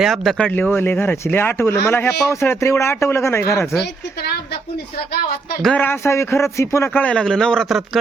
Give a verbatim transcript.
आपदा काढली ओले घराची लय आठवलं मला ह्या पावसाळ्यात एवढं आठवलं का नाही घराचं घर असावे खरंच ही पुन्हा कळायला लागलं नवरात्रात.